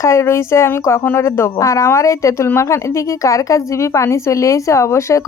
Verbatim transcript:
খাড়ি রইছে আমি কখন ওরে দেবো। আর আমার এই তেঁতুল মাখানের দিকে কার কার জিভে পানি চলে এসে অবশ্যই